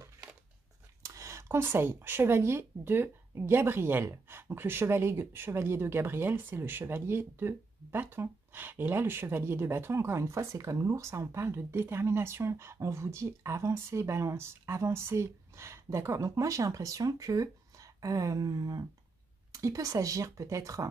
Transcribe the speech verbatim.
Conseil, chevalier de Gabriel. Donc le chevalier, chevalier de Gabriel, c'est le chevalier de bâton. Et là, le chevalier de bâton, encore une fois, c'est comme l'ours, on parle de détermination. On vous dit avancez, balance, avancez. D'accord? Donc moi, j'ai l'impression que euh, il peut s'agir peut-être